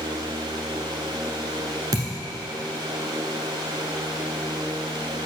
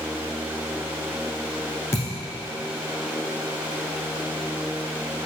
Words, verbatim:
(no speech)